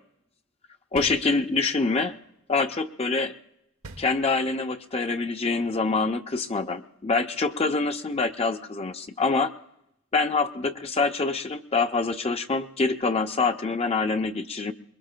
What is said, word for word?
O şekil düşünme. Daha çok böyle kendi ailene vakit ayırabileceğin zamanı kısmadan. Belki çok kazanırsın, belki az kazanırsın. Ama ben haftada kırk saat çalışırım, daha fazla çalışmam. Geri kalan saatimi ben ailemle geçiririm.